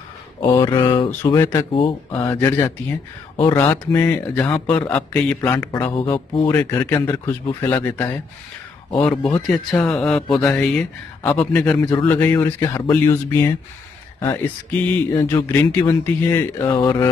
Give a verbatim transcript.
और सुबह तक वो जड़ जाती हैं और रात में जहाँ पर आपका ये प्लांट पड़ा होगा पूरे घर के अंदर खुशबू फैला देता है और बहुत ही अच्छा पौधा है ये। आप अपने घर में ज़रूर लगाइए और इसके हर्बल यूज़ भी हैं। इसकी जो ग्रीन टी बनती है और